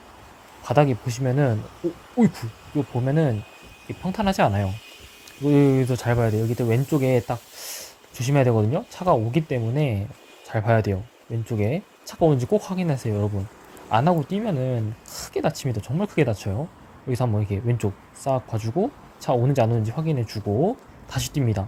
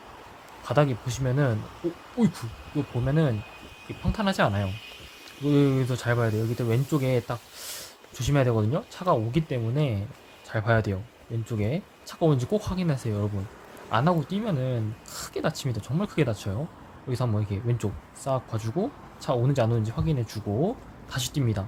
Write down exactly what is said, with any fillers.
바닥에 보시면은 오, 오이쿠 이거 보면은 평탄하지 않아요. 여기도 잘 봐야 돼요. 여기도 왼쪽에 딱 조심해야 되거든요. 차가 오기 때문에 잘 봐야 돼요. 왼쪽에 차가 오는지 꼭 확인하세요, 여러분. 안 하고 뛰면은 크게 다칩니다. 정말 크게 다쳐요. 여기서 한번 이렇게 왼쪽 싹 봐주고 차 오는지 안 오는지 확인해주고 다시 뜁니다.